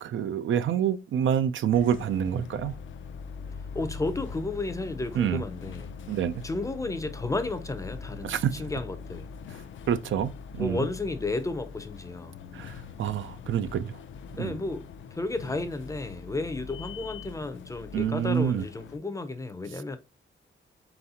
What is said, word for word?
그 왜 한국만 주목을 받는 걸까요? 어 저도 그 부분이 사실 늘 음. 궁금한데 네네. 중국은 이제 더 많이 먹잖아요, 다른 신기한 것들. 그렇죠. 뭐 음. 원숭이 뇌도 먹고 심지어. 아 그러니깐요. 예 음. 뭐 별게 다 있는데 왜 유독 한국한테만 좀 이렇게 까다로운지 음. 좀 궁금하긴 해요. 왜냐면